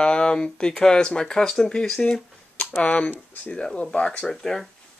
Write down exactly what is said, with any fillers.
um, because my custom P C, um, see that little box right there?